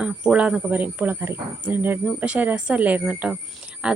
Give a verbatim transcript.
ആ പുള എന്നൊക്കെ പറയും, പുളക്കറി ഉണ്ടായിരുന്നു. പക്ഷേ രസമല്ലായിരുന്നു കേട്ടോ.